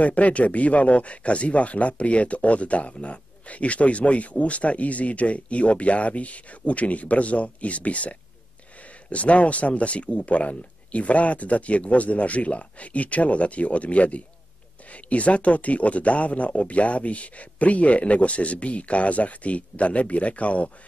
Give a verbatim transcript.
pređe bivalo, kazivah naprijed odavna, i što iz mojih usta iziđe i objavih, učinih brzo i zbise. Znao sam da si uporan, i vrat da ti je gvozdena žila, i čelo da ti je od mjedi. I zato ti odavna objavih, prije nego se zbi kazah ti, da ne bi rekao,